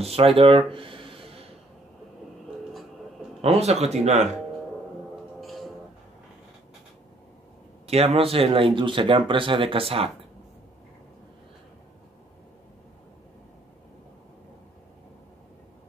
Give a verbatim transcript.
Strider. Vamos a continuar. Quedamos en la industria, la empresa de Kazakh.